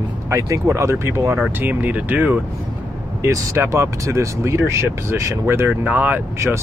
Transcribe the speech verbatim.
I think what other people on our team need to do is step up to this leadership position where they're not just